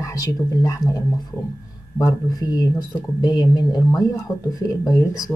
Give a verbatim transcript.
حشيته باللحمة المفرومة. برضو في نص كوباية من المية حطوا فيه البايركس